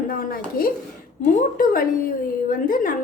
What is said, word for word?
வந்தோம்னாக்கி மூட்டு வலி வந்து நல்லா